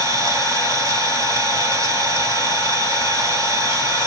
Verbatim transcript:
(no speech)